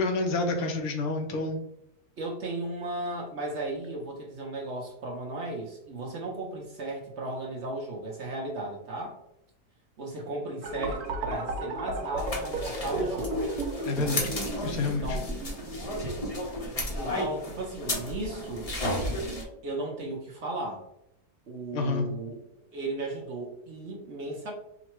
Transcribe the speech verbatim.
organizada a caixa original, então. Eu tenho uma. Mas aí eu vou te dizer um negócio: o problema não é esse. E você não compra insert para organizar o jogo. Essa é a realidade, tá? Você compra insert para ser mais rápido para montar o jogo. É verdade. Isso é realmente. Então, tipo assim, nisso eu não tenho o que falar. O, uhum. Ele me ajudou imensa,